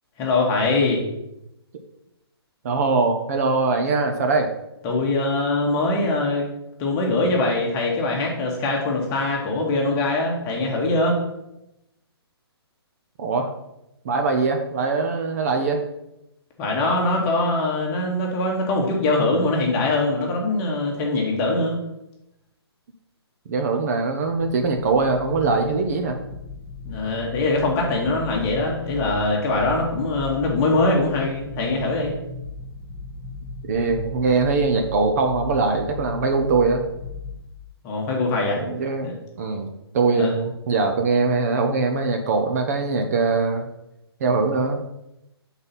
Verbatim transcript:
Hello thầy, Ồ, hello bạn nha, sao đây? tôi ờ, mới ờ, tôi mới gửi cho bài thầy cái bài hát ờ, Sky Full of Stars của Piano Guy á, thầy nghe thử chưa? Ủa, bài bài gì á? Bài nó là gì á? Bài đó nó có nó nó có nó có một chút giao hưởng mà nó hiện đại hơn, mà nó có đánh ờ, thêm nhạc điện tử nữa. Giao hưởng là nó, nó chỉ có nhạc cụ thôi, à, không có lời cái tiếng gì hả? À, ý là cái phong cách này nó là vậy đó, ý là cái bài đó nó cũng ờ, nó cũng mới mới cũng hay, thầy nghe thử đi. Thì nghe thấy nhạc cụ không, không có lời, chắc là mấy của tôi á. Ồ, phải của thầy à? Chứ, ừ, tôi Ờ, giờ tôi nghe hay là không nghe mấy nhạc cụ, mấy cái nhạc uh, giao hưởng nữa.